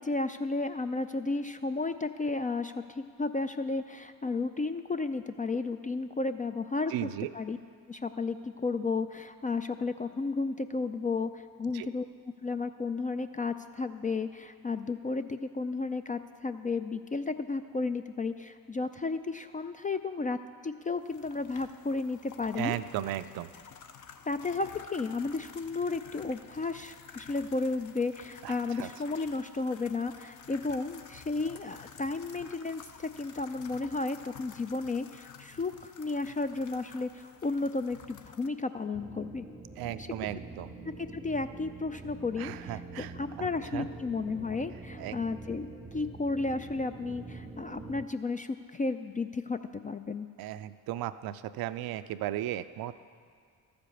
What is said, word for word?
যে আসলে আমরা যদি সময়টাকে আ সঠিকভাবে আসলে আ রুটিন করে নিতে পারি, রুটিন করে ব্যবহার জি, জি, করতে পারি। সকালে কি করব, আ সকালে কখন ঘুম থেকে উঠবো, ঘুম জি, থেকে উঠে আসলে আমার কোন ধরনের কাজ থাকবে, আ দুপুরের দিকে কোন ধরনের কাজ থাকবে, বিকেলটাকে ভাগ করে নিতে পারি। যথারীতি সন্ধ্যা এবং রাতটিকেও কিন্তু আমরা ভাগ করে নিতে পারি। একদম, একদম। তাতে হবে কি? আমাদের সুন্দর একটি অভ্যাস আসলে গড়ে উঠবে। আ আচ্ছা, আমাদের আচ্ছা। সময় নষ্ট হবে না এবং সেই আ টাইম মেইনটেন্যান্স টা কিন্তু আমার মনে হয় তখন জীবনে সুখ নিয়ে আসার জন্য আসলে অন্যতম একটি ভূমিকা পালন করবে। একদম, সেক্ষেত্রে একদম। আপনাকে যদি একই প্রশ্ন করি যে আপনার আচ্ছা, আসলে কি মনে হয় আ এক যে কি করলে আসলে আপনি আ আপনার জীবনে সুখের বৃদ্ধি ঘটাতে পারবেন? একদম আপনার সাথে আমি একেবারেই একমত।